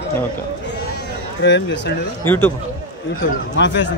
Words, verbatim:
Okay. ఏం చేస్తాడు? YouTube YouTube మా ఫేస్